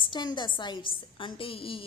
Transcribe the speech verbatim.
extend the sides ante ee